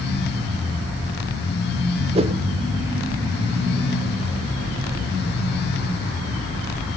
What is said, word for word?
(no speech)